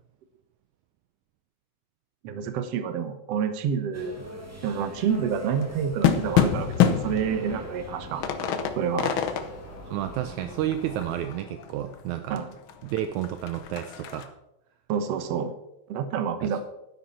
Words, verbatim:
いや、難しいわ、でも。俺、チーズ、でもまあ、チーズがないタイプのピザもあるから、別にそれ選ぶべき話か。それは。まあ、確かにそういうピザもあるよね、結構。なんか、ベーコンとか乗ったやつとか。そうそうそう。だったらまあ、ピザ